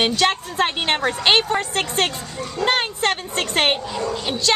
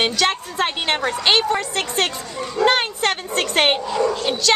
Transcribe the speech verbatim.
And Jackson's I D number is eight four six six, nine seven six eight. And